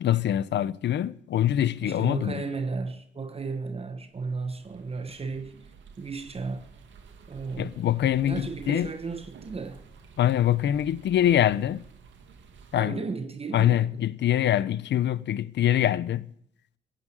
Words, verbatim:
Nasıl yani sabit gibi? Oyuncu değişikliği İşte olmadı mı? Vakayemeler, Vakayemeler, ondan sonra şey, Vişça. Ee, Ya, Vakayeme Gerçi birkaç gitti. oyuncunuz gitti de. Aynen Vakayeme gitti geri geldi. Öyle Yani mi? Gitti geri mi aynen geldi? gitti geri geldi. İki yıl yoktu gitti geri geldi.